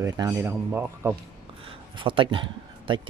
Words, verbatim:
Việt Nam thì nó không bỏ công Fortex này, Tex